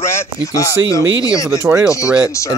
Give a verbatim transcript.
You can see medium for the tornado threat.